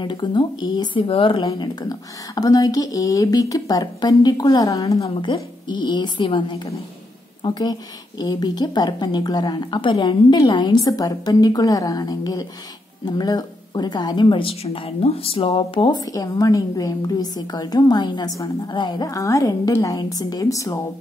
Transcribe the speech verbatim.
എടുക്കുന്നു, A C വേറെ line എടുക്കുന്നു. അപ്പൊ നോക്കി എ ബിക്ക് പെർപെൻഡിക്കുലർ ആണ് നമുക്ക് ഈ എ സി വന്നേക്കുന്നത്. ഓക്കെ, എ ബിക്ക് പെർപെൻഡിക്കുലർ ആണ്. അപ്പൊ രണ്ട് ലൈൻസ് പെർപെൻഡിക്കുലർ ആണെങ്കിൽ നമ്മൾ ഒരു കാര്യം പഠിച്ചിട്ടുണ്ടായിരുന്നു, slope of M one into M two is equal to minus one. അതായത് ആ രണ്ട് ലൈൻസിന്റെയും സ്ലോപ്പ്